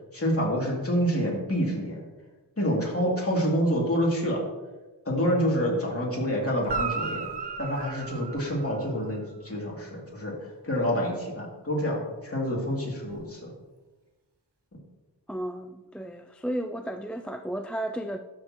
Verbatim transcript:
其实法国是睁只眼闭只眼，那种超超时工作多了去了，很多人就是早上九点干到晚上九点，但他还是就是不申报最后那几个小时，就是跟着老板一起干，都这样，圈子风气是如此。嗯，对，所以我感觉法国它这个